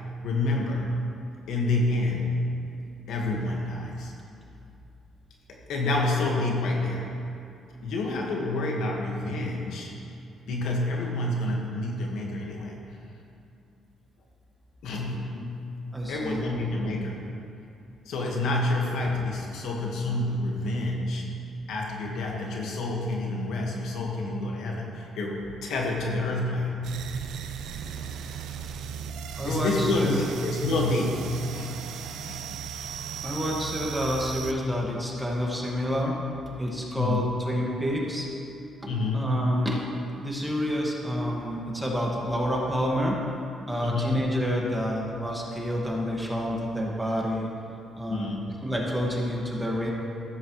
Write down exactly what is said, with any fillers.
remember, in the end, everyone dies. And that was so deep right there. You don't have to worry about revenge because everyone's going to meet their maker anyway. Everyone's going to meet their maker. So it's not your fight to be so consumed with revenge after your death that your soul can't even rest, your soul can't even go to heaven. You're tethered to the earth plane. It's, it's, a little, it's a little deep. I watched a series that is kind of similar. It's called Twin Peaks. Mm-hmm. um, the series, um, it's about Laura Palmer, a teenager that was killed and they found their body um, like floating into the river.